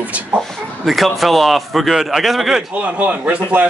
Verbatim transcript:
The cup fell off. We're good. I guess we're okay, good. Hold on, hold on. Where's the flash?